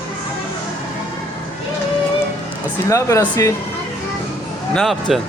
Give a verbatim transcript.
Asil ne haber Asil? Ne yaptın?